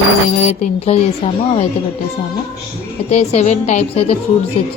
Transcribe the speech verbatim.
ఏమైతే ఇంట్లో చేసామో అవైతే పెట్టేసాము. అయితే సెవెన్ టైప్స్ అయితే ఫ్రూట్స్ తెచ్చాము.